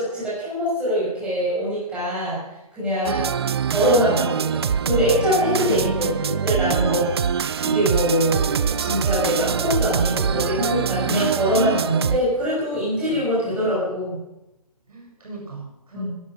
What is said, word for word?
제가 캔버스로 이렇게 오니까 그냥 걸어가지고 우리 액자를 해도 되겠는데 근데 나는 뭐 이게 뭐 진짜 내가 한 번도 안 해서 어디 하니까 그냥 걸어가는데 그래도 인테리어가 되더라고. 그니까. 음.